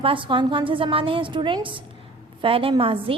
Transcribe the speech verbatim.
पास कौन कौन से ज़माने हैं स्टूडेंट्स? फ़ेल माज़ी,